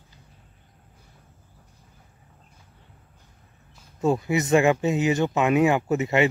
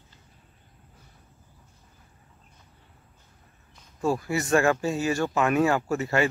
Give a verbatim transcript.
तो इस जगह पे ये जो पानी आपको दिखाई